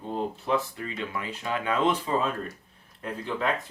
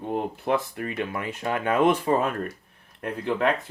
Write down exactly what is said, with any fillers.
well, plus three to money shot. Now, it was four hundred. And if you go back to